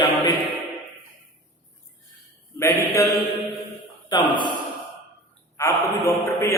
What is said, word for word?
medical terms, आप कभी doctor पे